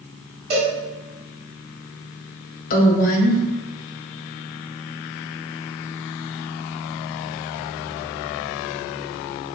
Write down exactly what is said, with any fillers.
oh one